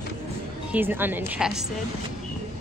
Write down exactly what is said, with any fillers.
He's uninterested.